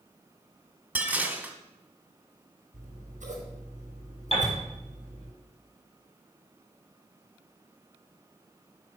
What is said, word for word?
(no speech)